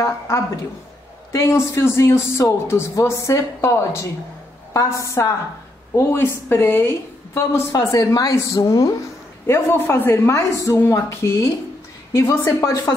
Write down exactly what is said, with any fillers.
abriu. Tem uns fiozinhos soltos, você pode passar o spray. Vamos fazer mais um. Eu vou fazer mais um aqui e você pode fazer